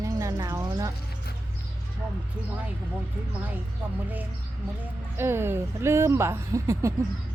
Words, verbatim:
นั่งหนาวๆเนาะบ่มชื่อไม้ก็บ่ชื่อไม้ก็มื้อเล่นมื้อเล่นเออลืมบ่